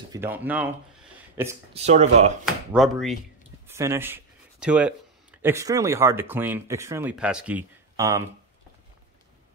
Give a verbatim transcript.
If you don't know, it's sort of a rubbery finish to it. Extremely hard to clean, extremely pesky. Um,